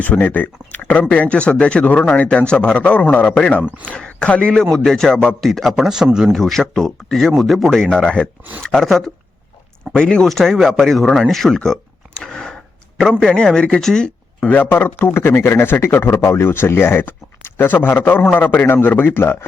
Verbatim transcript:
दिसून येते. ट्रम्प यांचे सध्याचे धोरण आणि त्यांचा भारतावर होणारा परिणाम खालील मुद्द्याच्या बाबतीत आपण समजून घेऊ शकतो. जे मुद्दे पुढे येणार आहेत. अर्थात पहिली गोष्ट आहे व्यापारी धोरण आणि शुल्क. ट्रम्प यांनी अमेरिकेची व्यापार तूट कमी करण्यासाठी कठोर पावले उचलली आहेत. त्याचा भारतावर होणारा परिणाम जर बघितला